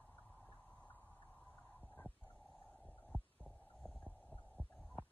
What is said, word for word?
(no speech)